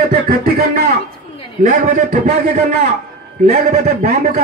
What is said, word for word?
కత్తి కన్నా లేకపోతే తుపాకీ కన్నా లేకపోతే బాంబు